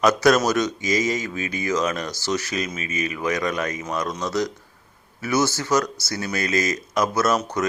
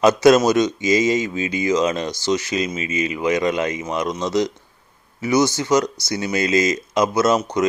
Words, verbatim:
അത്തരമൊരു A I video ആണ് social മീഡിയയിൽ വൈറലായി മാറുന്നത്. ലൂസിഫർ സിനിമയിലെ അബ്രാം ഖുറേ